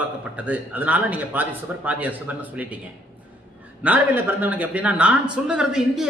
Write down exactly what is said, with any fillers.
உருவாக்கப்பட்டது. அதனால நீங்க பாதி சுவர் பாதி அசுவர்னு சொல்லிட்டீங்க. நார்வேல பிறந்தவனுக்கு எப்படின்னா, நான் சொல்லுகிறது இந்திய